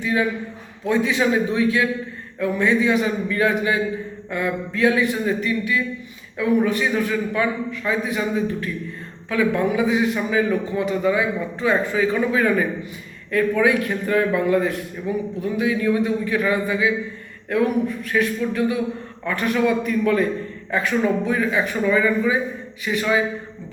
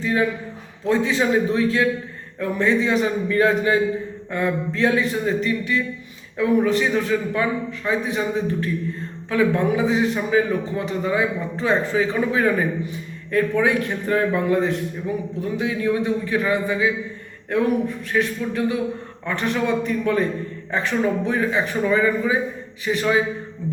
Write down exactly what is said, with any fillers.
Run পঁয়ত্রিশ রানে দুই উইকেট এবং মেহেদি হাসান মিরাজ নাইন বিয়াল্লিশ রানে তিনটি এবং রশিদ হোসেন পান সাঁত্রিশ রানে দুটি। ফলে বাংলাদেশের সামনে লক্ষ্যমাত্রা দাঁড়ায় মাত্র একশো একানব্বই রানে। এরপরেই খেলতে নামে বাংলাদেশ এবং প্রথম থেকেই নিয়মিত উইকেট হারাতে থাকে এবং শেষ পর্যন্ত আঠাশ ওভার তিন বলে একশো নব্বই একশো নয় রান করে শেষ হয়।